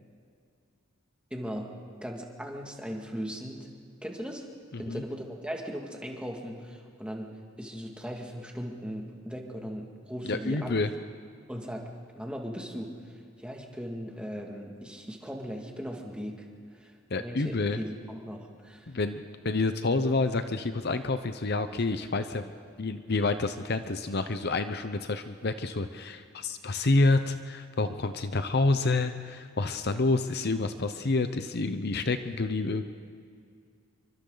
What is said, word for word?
immer ganz angsteinflößend. Kennst du das? Wenn seine Mhm. Mutter sagt, ja, ich gehe nur kurz einkaufen und dann ist sie so drei, vier, fünf Stunden weg und dann rufst Ja, du die an übel. und sagst, Mama, wo bist du? Ja, ich bin, ähm, ich, ich komme gleich, ich bin auf dem Weg. Ja, Dann denkst du, dir, übel. okay, sie kommt noch. Wenn, wenn die so zu Hause war und sagte, ich gehe kurz einkaufen, ich so, ja, okay, ich weiß ja, wie, wie weit das entfernt ist. Und nachher so eine Stunde, zwei Stunden weg. Ich so, was ist passiert? Warum kommt sie nicht nach Hause? Was ist da los? Ist ihr irgendwas passiert? Ist sie irgendwie stecken geblieben?